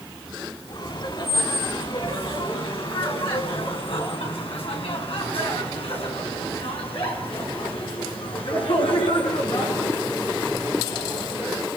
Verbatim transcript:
(no speech)